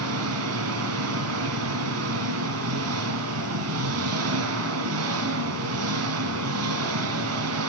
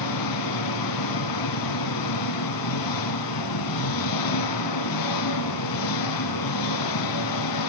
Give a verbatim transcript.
(no speech)